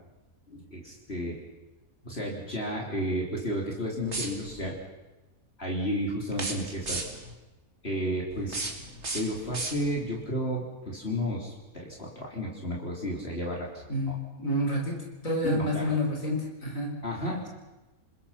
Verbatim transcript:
este, o sea, ya, eh, pues digo, que estuve haciendo servicio social, ahí justamente en empiezas, eh, pues, te digo, fue hace, yo creo, pues unos tres cuatro años, una cosa así, o sea, lleva rato, Mm, ¿no? un ratito, todavía No más o tan. menos reciente. Ajá. Ajá.